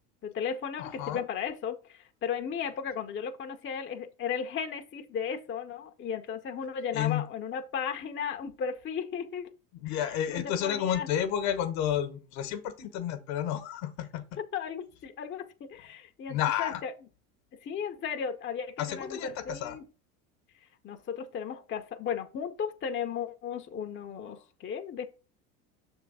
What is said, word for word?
de teléfono que sirven Ajá. para eso, pero en mi época, cuando yo lo conocí a él, es- era el génesis de eso, ¿no? Y entonces uno llenaba En, en una página un perfil ya, eh, donde esto suena como en tu ponías época cuando recién partí internet, pero no. algo así, algo así. Y entonces, Nah. te- sí, en serio, había que ¿Hace llenar cuánto un ya estás casada? perfil. Nosotros tenemos casa, bueno, juntos tenemos unos, ¿qué?